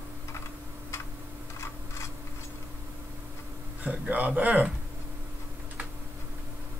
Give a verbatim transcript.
God damn.